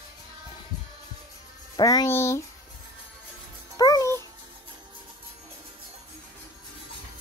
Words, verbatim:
Bernie. Bernie.